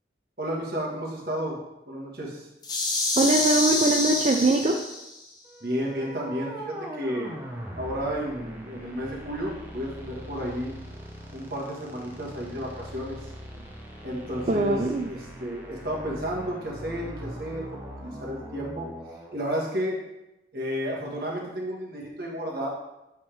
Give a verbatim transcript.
Hola Luisa, ¿cómo has estado? Buenas noches. Hola Raúl, buenas noches, ¿bien y tú? Bien, bien también. Fíjate que ahora en, en el mes de julio voy a tener por ahí un par de semanitas ahí de vacaciones. Entonces, Mm, este, he estado pensando qué hacer, qué hacer, cómo utilizar el tiempo. Y la verdad es que eh, afortunadamente tengo un dinerito ahí guardado